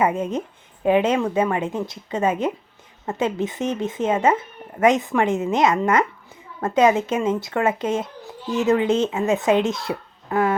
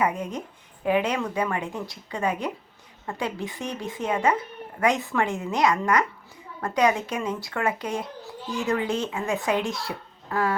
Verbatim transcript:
ಹಾಗಾಗಿ ಎರಡೇ ಮುದ್ದೆ ಮಾಡಿದ್ದೀನಿ ಚಿಕ್ಕದಾಗಿ. ಮತ್ತು ಬಿಸಿ ಬಿಸಿಯಾದ ರೈಸ್ ಮಾಡಿದ್ದೀನಿ, ಅನ್ನ. ಮತ್ತು ಅದಕ್ಕೆ ನೆಂಚ್ಕೊಳ್ಳೋಕ್ಕೆ ಈರುಳ್ಳಿ ಅಂದರೆ ಸೈಡ್ ಡಿಶ್ಶು